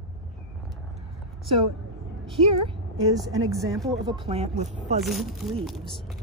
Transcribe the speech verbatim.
So here is an example of a plant with fuzzy leaves.